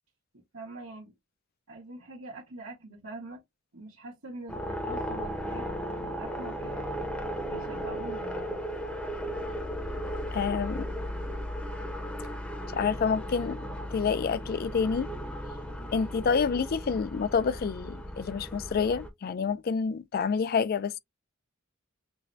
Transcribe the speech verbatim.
فاهمة يعني، عايزين حاجة أكل أكل، فاهمة؟ مش حاسة إن الفلوس والحاجات عارفة بيشجعوني. أم، مش عارفة ممكن تلاقي أكل ايه تاني. انتي طيب ليكي في المطابخ ال- اللي مش مصرية؟ يعني ممكن تعملي حاجة بس.